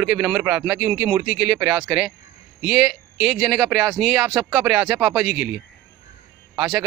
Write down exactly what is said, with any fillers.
के विनम्र प्रार्थना कि उनकी मूर्ति के लिए प्रयास करें। ये एक जने का प्रयास नहीं है, आप सबका प्रयास है पापा जी के लिए। आशा